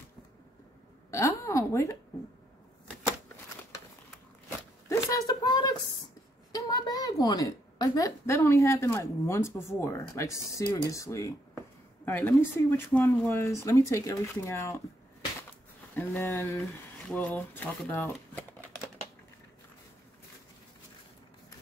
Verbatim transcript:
Oh, wait. This has the products in my bag on it. Like that, that only happened like once before. Like seriously. All right, let me see which one was. Let me take everything out. And then we'll talk about